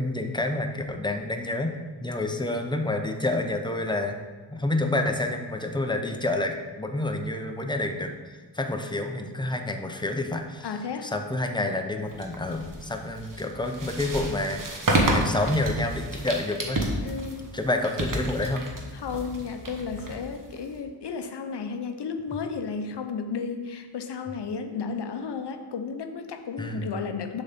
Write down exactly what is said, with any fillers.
những cái mà kiểu đang đang nhớ, như hồi xưa lúc mà đi chợ nhà tôi là, không biết chỗ bạn là sao nhưng mà chỗ tôi là đi chợ là mỗi người như mỗi gia đình được phát một phiếu, hình như cứ hai ngày một phiếu thì phải. À thế á? Xong cứ hai ngày là đi một lần. Ở xong kiểu có mấy cái vụ mà hàng xóm nhờ nhau đi chợ giùm á. Chỗ bạn có cái cái vụ đấy không? Không, nhà tôi là sẽ kiểu ý là sau này thôi nha, chứ lúc mới thì lại không được đi, rồi sau này á, đỡ đỡ hơn á, cũng đất nó chắc cũng Ừ. gọi là đợt